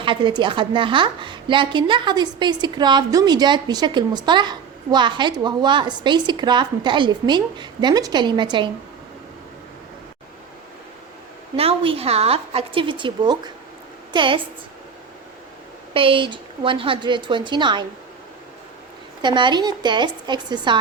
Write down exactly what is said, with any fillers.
التي أخذناها، لكن لاحظي سبيس كرافت دمجت بشكل مصطلح واحد وهو سبيس كرافت متألف من دمج كلمتين. Now we have activity book test page one hundred twenty-nine. تمارين التست exercise